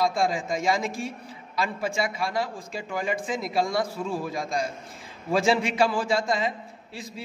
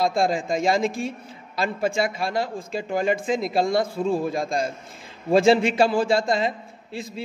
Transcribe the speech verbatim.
आता रहता है, यानी कि अनपचा खाना उसके टॉयलेट से निकलना शुरू हो जाता है, वजन भी कम हो जाता है। इस